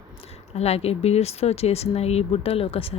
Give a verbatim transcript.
అలాగే బీడ్స్తో చేసిన ఈ బుట్టలు ఒకసారి